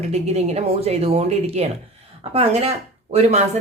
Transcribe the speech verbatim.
Degree ഇങ്ങനെ move ചെയ്തുകൊണ്ടിരിക്കുകയാണ്. അപ്പോൾ അങ്ങനെ ഒരു മാസം